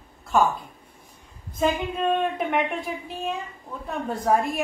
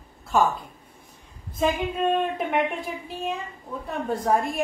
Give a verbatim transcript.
खा के। Second tomato चटनी है, वो तो बाजारी है,